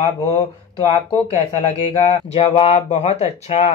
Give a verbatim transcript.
हो तो आपको कैसा लगेगा? जवाब बहुत अच्छा।